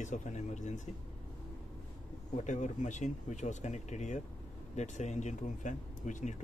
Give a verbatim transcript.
case of an emergency, whatever machine which was connected here, let's say engine room fan, which need to